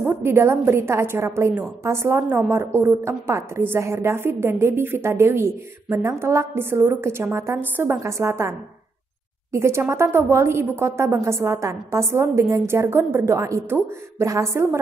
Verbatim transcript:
Di dalam berita acara pleno, paslon nomor urut empat Riza Herdavid dan Debbie Vita Dewi menang telak di seluruh kecamatan se-Bangka Selatan. Di Kecamatan Toboli, ibu kota Bangka Selatan, paslon dengan jargon berdoa itu berhasil meraih